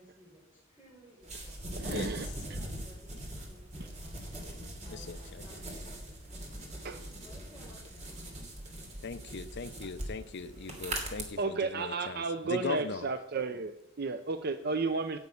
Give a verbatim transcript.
Thank you, thank you, thank you, Ivo. Thank you for Okay, giving I, me a I chance. I'll The go governor. next after you. Yeah. Okay. Oh, you want me